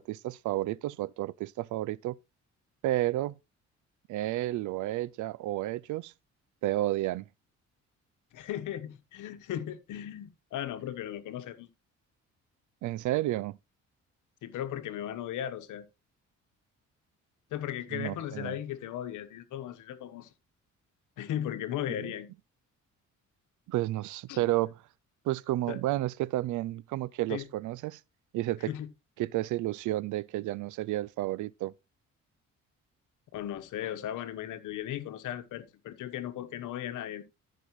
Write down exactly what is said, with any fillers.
artistas favoritos o a tu artista favorito, pero él o ella o ellos te odian. Ah, no, prefiero no conocerlo. ¿En serio? Sí, pero porque me van a odiar, o sea. O sea, porque querés No conocer a sé. alguien que te odia, tienes famoso, eres famoso. ¿Por qué me odiarían? Pues no sé, pero pues O como, sea, bueno, es que también como que los ¿qué? conoces y se te quita esa ilusión de que ya no sería el favorito. O no sé, o sea, bueno, imagínate, tú vienes y conoces al Fercho, el Fercho que no, que no odia a nadie.